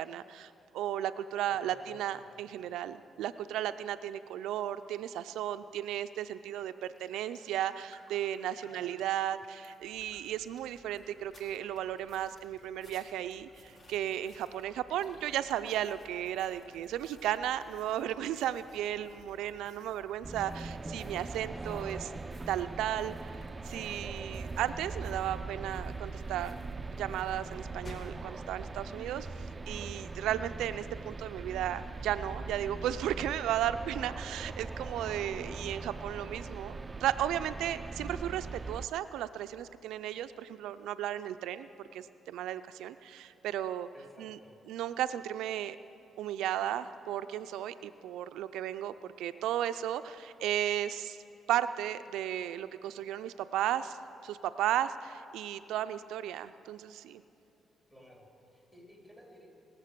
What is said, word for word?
o la cultura latina en general. La cultura latina tiene color, tiene sazón, tiene este sentido de pertenencia, de nacionalidad, y, y es muy diferente, y creo que lo valoré más en mi primer viaje ahí que en Japón. En Japón yo ya sabía lo que era de que soy mexicana, no me avergüenza mi piel morena, no me avergüenza si mi acento es tal tal, si antes me daba pena contestar llamadas en español cuando estaba en Estados Unidos, y realmente en este punto de mi vida ya no, ya digo, pues ¿por qué me va a dar pena? Es como de, y en Japón lo mismo. Obviamente siempre fui respetuosa con las tradiciones que tienen ellos, por ejemplo, no hablar en el tren porque es de mala educación, pero nunca sentirme humillada por quién soy y por lo que vengo, porque todo eso es parte de lo que construyeron mis papás, sus papás y toda mi historia. Entonces sí.